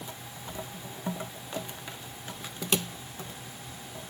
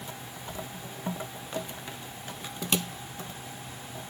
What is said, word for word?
(no speech)